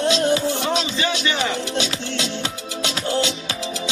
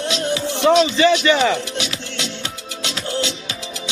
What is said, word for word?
São Zé.